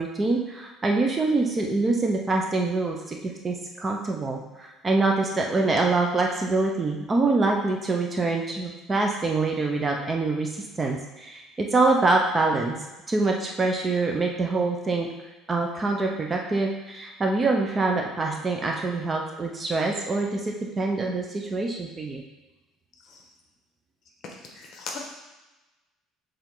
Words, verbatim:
routine, I usually s- loosen the fasting rules to keep things comfortable. I noticed that when I allow flexibility, I'm more likely to return to fasting later without any resistance. It's all about balance. Too much pressure make the whole thing uh, counterproductive. Have you ever found that fasting actually helps with stress, or does it depend on the situation for you?